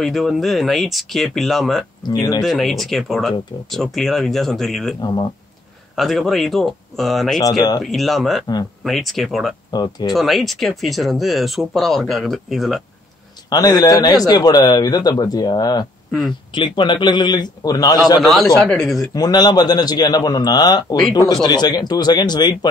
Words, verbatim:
இது வந்து night scape இல்லாம இது வந்து நைட் ஸ்கேப்போட சோ கிளியரா வித்தியாசம் தெரியுது. ஆமா. அதுக்கப்புறம் இதுவும் நைட் ஸ்கேப் இல்லாம night ஸ்கேப்போட. Okay. So night scape feature வந்து சூப்பரா ஒர்க் ஆகுது இதுல. ஆனா இதுல நைட் ஸ்கேப்போட விதத்தை பத்தியா கிளிக் பண்ண கிளிக் கிளிக் ஒரு நாலு ஷாட் நாலு ஷாட் எடுக்குது. முன்னெல்லாம் பார்த்தேன்னு வச்சுக்க என்ன பண்ணும்னா ஒரு two to three second two seconds wait